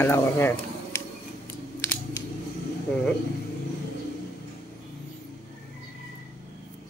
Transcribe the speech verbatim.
lâu rồi nha. Ừ.